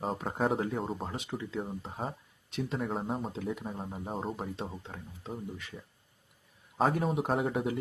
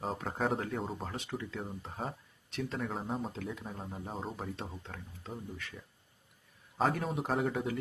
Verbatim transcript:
ಪ್ರಕಾರದಲ್ಲಿ ಅವರು ಬಹಳಷ್ಟು ರೀತಿಯಾದಂತಹ ಚಿಂತನೆಗಳನ್ನು ಮತ್ತು ಲೇಖನಗಳನ್ನೆಲ್ಲ ಅವರು ಬರಿತಾ ಹೋಗ್ತಾರೆ ಅನ್ನುವಂಥ ಒಂದು ವಿಷಯ. ಆಗಿನ ಒಂದು ಕಾಲಘಟ್ಟದಲ್ಲಿ